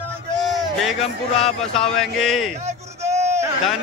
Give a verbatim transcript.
Begumpura बसावेंगे।